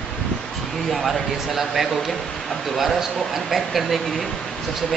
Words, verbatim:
ठीक है, ये हमारा D S L R pack हो गया। अब दोबारा इसको अनपैक करने के लिए सबसे पहले